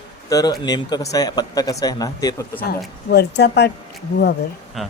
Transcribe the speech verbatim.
तर नेमकं कसं आहे, पत्ता कसा आहे ना ते फक्त सांगा. वरचा पार्ट गुहागर,